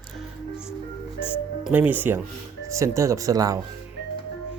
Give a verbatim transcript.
ไม่มีเสียงเซนเตอร์กับเซอร์ราวด์